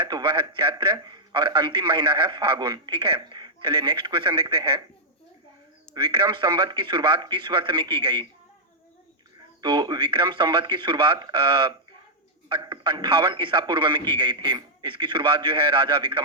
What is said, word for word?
तो वह चैत्र और अंतिम महीना है फागुन। ठीक है, चलिए नेक्स्ट क्वेश्चन देखते हैं। विक्रम संवत की शुरुआत किस वर्ष में की गई? तो विक्रम संवत की शुरुआत अंठावन ईसा पूर्व में की गई थी। इसकी शुरुआत जो है राजा विक्रम